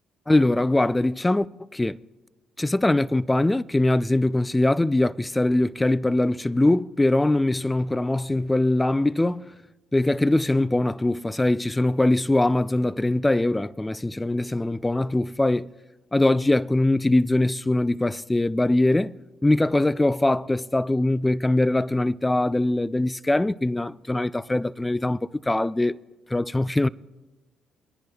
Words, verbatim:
Allora, guarda, diciamo che c'è stata la mia compagna che mi ha ad esempio consigliato di acquistare degli occhiali per la luce blu, però non mi sono ancora mosso in quell'ambito perché credo siano un po' una truffa. Sai, ci sono quelli su Amazon da trenta euro, ecco, a me sinceramente sembrano un po' una truffa e ad oggi, ecco, non utilizzo nessuna di queste barriere. L'unica cosa che ho fatto è stato comunque cambiare la tonalità del- degli schermi, quindi una tonalità fredda, tonalità un po' più calde, però diciamo che non